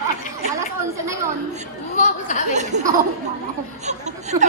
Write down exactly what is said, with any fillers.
Alas onse na yun. Mo ako sabi. Oo, mama.